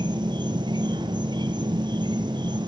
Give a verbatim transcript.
(no speech)